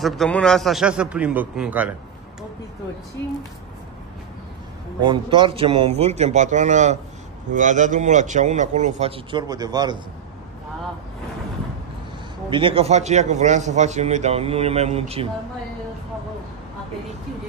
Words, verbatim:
Săptămâna asta așa se plimbă cu mâncarea. O pitocim. O întoarcem, o învârtem. Patroana a dat drumul la ceaun, acolo face ciorbă de varză. Da. Bine că face ea, că vroiam să facem noi, dar nu ne mai muncim. Dar mai aperitiv.